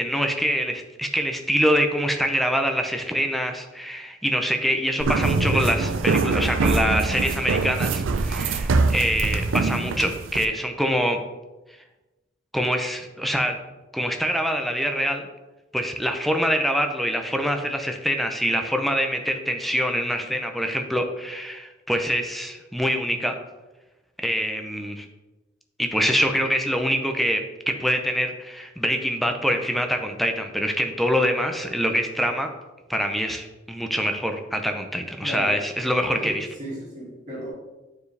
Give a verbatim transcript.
no, es que, el, es que el estilo de cómo están grabadas las escenas y no sé qué, y eso pasa mucho con las películas, o sea, con las series americanas, eh, pasa mucho, que son como, como es, o sea, como está grabada en la vida real, pues la forma de grabarlo y la forma de hacer las escenas y la forma de meter tensión en una escena, por ejemplo, pues es muy única. Eh, y pues eso creo que es lo único que, que puede tener Breaking Bad por encima de Attack on Titan, pero es que en todo lo demás, en lo que es trama, para mí es mucho mejor Attack on Titan, o sea, es, es lo mejor que he visto. Sí, sí, sí, pero